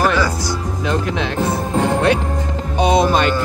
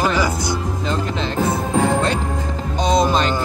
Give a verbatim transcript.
Oh, no connects. Wait. Oh my god.